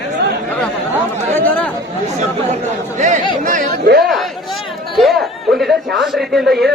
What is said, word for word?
ಒಂದು ಶಾಂತ ರೀತಿಯಿಂದ